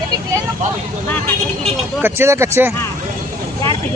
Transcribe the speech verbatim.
कच्चे थे कच्चे